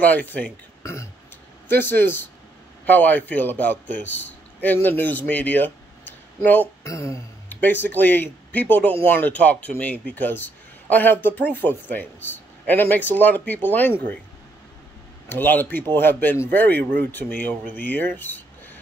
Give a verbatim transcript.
I think. This is how I feel about this in the news media. No, basically, people don't want to talk to me because I have the proof of things. And it makes a lot of people angry. A lot of people have been very rude to me over the years.